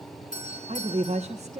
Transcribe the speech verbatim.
I believe I shall stay.